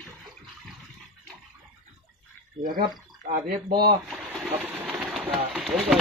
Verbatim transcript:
นี่แหละครับอาเทศบอครับผม